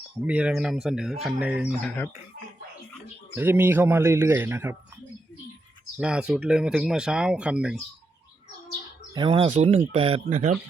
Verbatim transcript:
ผมมีอะไรมานำเสนอคันหนึ่งนะครับเดี๋ยวจะมีเข้ามาเรื่อยๆนะครับล่าสุดเลยมาถึงเมื่อเช้าคันหนึ่ง แอล ห้าศูนย์หนึ่งแปด นะครับ